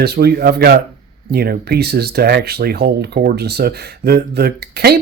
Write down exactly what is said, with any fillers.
This we I've got, you know, pieces to actually hold cords and stuff. The the cable